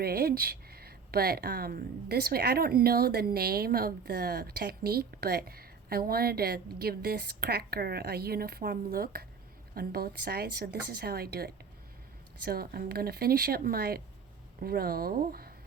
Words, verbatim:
bridge. But um, this way, I don't know the name of the technique, but I wanted to give this cracker a uniform look on both sides. So this is how I do it. So I'm going to finish up my row.